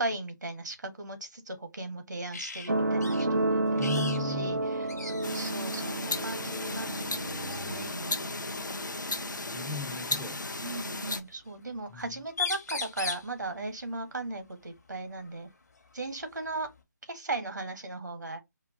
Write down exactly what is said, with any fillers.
パインみたいな資格持ちつつ保険も提案してるみたいな人もやっぱりいるし、そうそう、そんな感じなんですよね。うん、そう、でも始めたばっかだからまだ私もわかんないこといっぱいなんで、前職の決済の話の方が